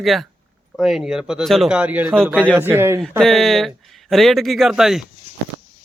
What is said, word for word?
ਗਿਆ ਓਏ ਨਹੀਂ ਯਾਰ ਪਤਾ ਸਰਕਾਰੀ ਵਾਲੇ ਦਿਨ ਬਾਅਦ ਅਸੀਂ ਤੇ ਰੇਟ ਕੀ ਕਰਤਾ ਜੀ